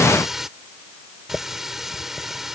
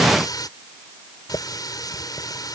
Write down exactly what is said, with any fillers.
(no speech)